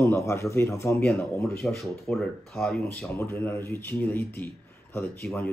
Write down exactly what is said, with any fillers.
用的话是非常方便的，我们只需要手托着它，用小拇指在那去轻轻的一抵，它的机关就